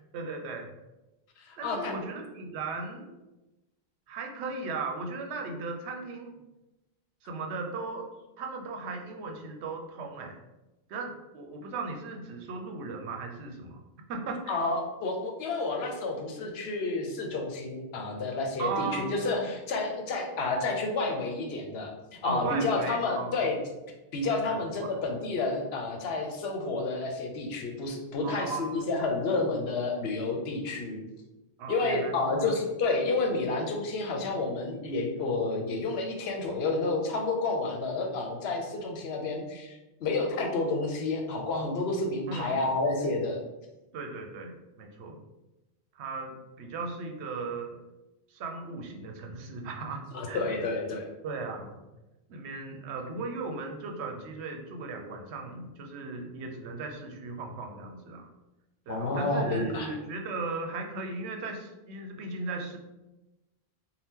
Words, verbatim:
对对对。但是哦，感我觉得米兰还可以啊，我觉得那里的餐厅什么的都，他们都还英文其实都通哎。但我我不知道你是指说路人吗，还是什么？呃，我我因为我那时候不是去市中心啊、呃的那些地区，就哦，是在在啊、呃再去外围一点的啊、呃比外围较他们哦，对比较他们真的本地人呃在生活的那些地区，不是不太是一些哦很热门的旅游地区。因哦，原来是为呃，就这样。是对，因为米兰中心好像我们也我也用了一天左右就差不多逛完了。呃，在市中心那边没有太多东西好逛，很多都是名牌啊嗯，那些的。对对对，没错，它比较是一个商务型的城市吧。啊，对对对。对啊，那边呃，不过因为我们就转机，所以住个两个晚上，就是也只能在市区晃晃这样子啦。对啊，但哦，明白。是觉得还可以，因为在市因为毕竟在市